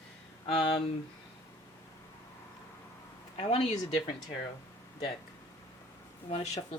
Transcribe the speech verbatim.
Um, I want to use a different tarot deck. I want to shuffle